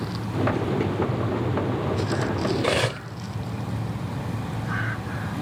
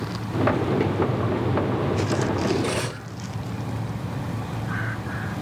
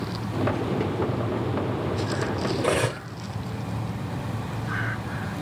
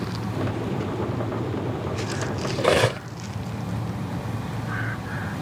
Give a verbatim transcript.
(no speech)